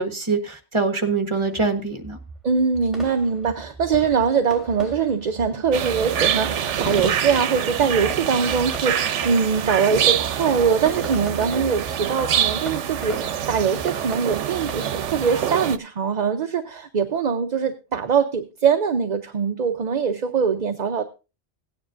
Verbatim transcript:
游戏在我生命中的占比呢？嗯，明白明白。那其实了解到可能就是你之前特别特别喜欢打游戏啊，或者是在游戏当中去，嗯，找到一些快乐。但是可能刚才有提到，可能就是自己打游戏可能也并不是特别擅长，好像就是也不能就是打到顶尖的那个程度，可能也是会有一点小小